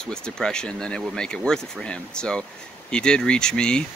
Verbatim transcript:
with depression, then it would make it worth it for him. So he did reach me,